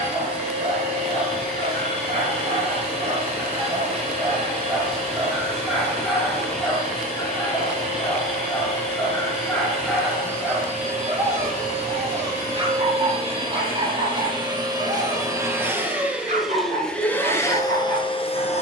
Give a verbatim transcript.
(no speech)